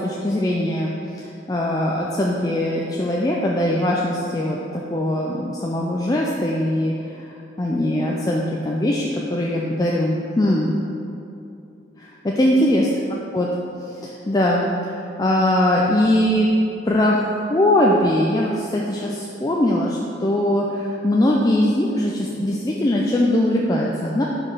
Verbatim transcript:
точки зрения э, оценки человека, да, и важности вот такого самого жеста, и а не оценки там вещи, которые я подарю. Хм. Это интересный подход. Да. А, и про хобби я, вот, кстати, сейчас вспомнила, что многие из них же чис- действительно чем-то увлекаются. Одна